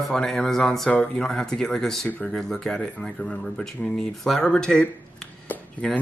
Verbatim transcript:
on Amazon, so you don't have to get like a super good look at it and like remember, but you're gonna need flat rubber tape, you're gonna